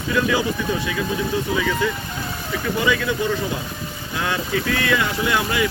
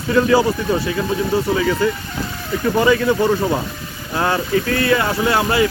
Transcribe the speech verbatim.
Hospital দিয়ে অবস্থিত, সেখান পর্যন্ত চলে গেছে। একটু পরে কিন্তু পৌরসভা, আর এটি আসলে আমরা